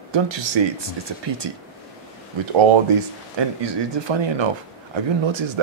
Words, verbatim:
Don't you see it's, it's a pity with all this? And it's, it's funny enough, have you noticed that